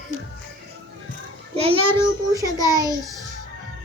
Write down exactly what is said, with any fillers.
Lalaro po siya, guys.